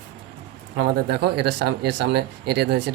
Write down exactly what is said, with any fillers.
আমাদের দেখো এটা এর সামনে এটা ধরেছে